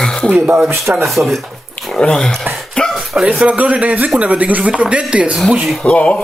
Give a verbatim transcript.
Ujebałem ścianę sobie. Ale jest coraz gorzej na języku, nawet jak już wyciągnięty jest z buzi. O.